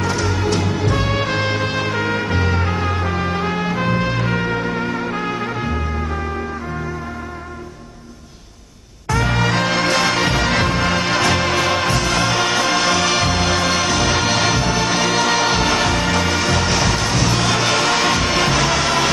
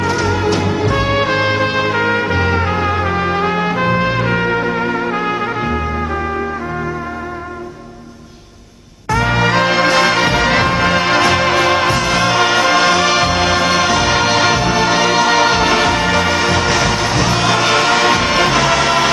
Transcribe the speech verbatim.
(no speech)